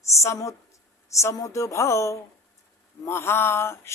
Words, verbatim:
समुद्भव महा